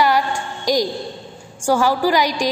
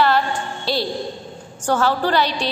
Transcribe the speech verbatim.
Start A. So how to write A?